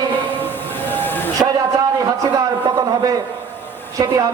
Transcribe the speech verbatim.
স্বৈরাচারী হাসিনার পতন হবে সেটি